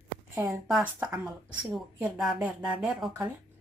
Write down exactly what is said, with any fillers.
een basta camal sidoo yar dhaadheer dhaadheer oo kale